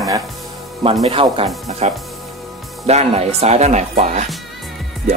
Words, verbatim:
นะมันไม่เท่ากันนะครับด้านไหนซ้ายด้านไหนขวาเดี๋ยว